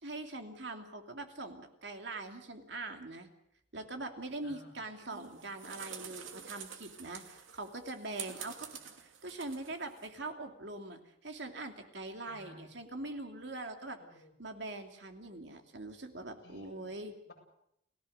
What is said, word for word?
ให้ฉันทำเขาก็แบบส่งแบบไกด์ไลน์ให้ฉันอ่านนะแล้วก็แบบไม่ได้มีอ่าการสอนการอะไรเลยพอทำผิดนะเขาก็จะแบนเอาก็ก็ฉันไม่ได้แบบไปเข้าอบรมอ่ะให้ฉันอ่านแต่ไกด์ไลน์อย่างเงี้ยฉันก็ไม่รู้เรื่องแล้วก็แบบเออมาแบนฉันอย่างเงี้ยฉันรู้สึกว่าแบบโอ๊จริง ย